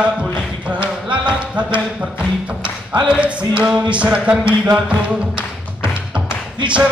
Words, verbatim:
La politica, la lotta del partito, alle elezioni si era candidato, diceva